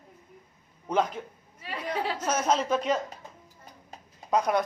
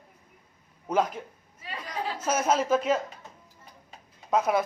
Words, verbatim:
Ulah kieu. Saya salita kieu. Pak